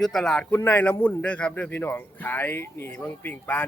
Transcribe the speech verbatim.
อยู่ตลาดคุณนายละมุนเด้อครับเด้อพี่น้องขายนี่เบิ่งปิ้งปลา